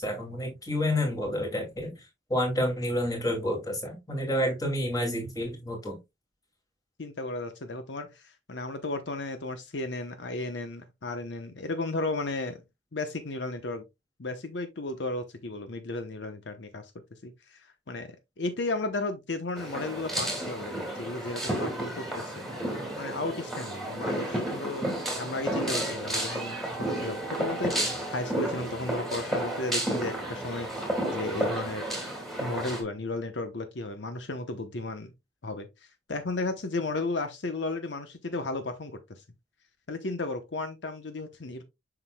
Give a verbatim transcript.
তো এখন মানে কিউএনএন বলে ওইটাকে, কোয়ান্টাম নিউরাল নেটওয়ার্ক বলতেছে, মানে এটা একদমই ইমার্জিং ফিল্ড, নতুন চিন্তা করা যাচ্ছে। দেখো তোমার মানে আমরা তো বর্তমানে তোমার সিএনএন, আইএনএন, আরএনএন এরকম ধরো মানে বেসিক নিউরাল নেটওয়ার্ক, বেসিক বা একটু বলতে পারো হচ্ছে কি বলো মিড লেভেল নিউরাল নেটওয়ার্ক নিয়ে কাজ করতেছি। মানে এটাই আমরা ধরো যে ধরনের মডেলগুলো পাচ্ছি যেগুলো যেরকম করতেছে মানে আউটস্ট্যান্ডিং। আমরা আগে চিন্তা করছিলাম হাই স্কুলে ছিলাম তখন পড়াশোনা করতে দেখছি যে একটা সময় যে এই ধরনের মডেলগুলো নিউরাল নেটওয়ার্কগুলো কি হবে, মানুষের মতো বুদ্ধিমান হবে। তো এখন দেখা যাচ্ছে যে মডেলগুলো আসছে এগুলো অলরেডি মানুষের চেয়ে ভালো পারফর্ম করতেছে। তাহলে চিন্তা করো কোয়ান্টাম যদি হচ্ছে